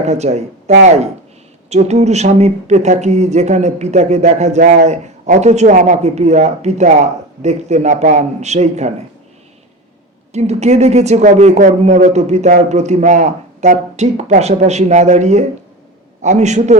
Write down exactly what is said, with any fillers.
দেখা চাই। তাই চতুর সামীপ্যে থাকি, যেখানে পিতাকে দেখা যায় অথচ আমাকে পিতা দেখতে না পান সেইখানে। কিন্তু কে দেখেছে কবে কর্মরত পিতার প্রতিমা তার ঠিক পাশাপাশি না দাঁড়িয়ে? আমি সুতরাং